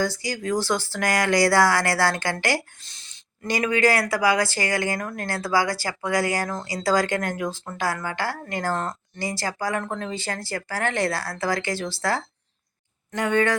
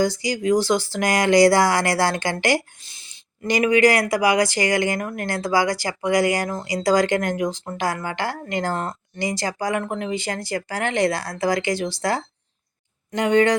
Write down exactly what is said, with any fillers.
వీడియోస్కి వ్యూస్ వస్తున్నాయా లేదా అనే దానికంటే నేను వీడియో ఎంత బాగా చేయగలిగాను, నేను ఎంత బాగా చెప్పగలిగాను ఇంతవరకే నేను చూసుకుంటా అనమాట. నేను నేను చెప్పాలనుకున్న విషయాన్ని చెప్పానా లేదా అంతవరకే చూస్తా. నా వీడియో